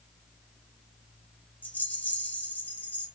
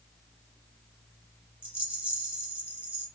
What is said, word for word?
(no speech)